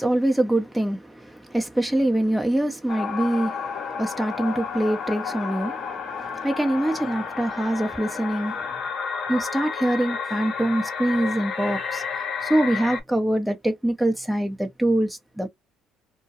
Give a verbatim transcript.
It's always a good thing, especially when your ears might be uh, starting to play tricks on you. I can imagine after hours of listening, you start hearing phantom squeeze and pops. So we have covered the technical side, the tools, the